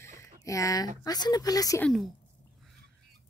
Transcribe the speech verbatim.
Ayan. Asan na pala si ano?